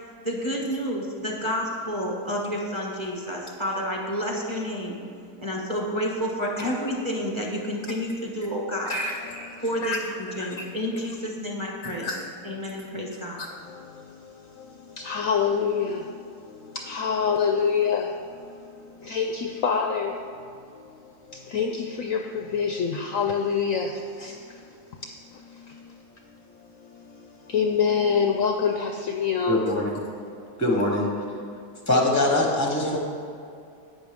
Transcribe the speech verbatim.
the good news, the gospel of your Son, Jesus. Father, I bless your name, and I'm so grateful for everything that you continue to do, oh God, for this region. In Jesus' name I pray. Amen and praise God. Hallelujah. Hallelujah. Thank you, Father. Thank you for your provision. Hallelujah. Amen. Welcome, Pastor Neil. Good morning. Good morning. Father God, I, I just